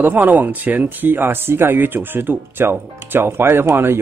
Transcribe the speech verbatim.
的话呢，往前踢啊，膝盖约九十度，脚脚踝的话呢有。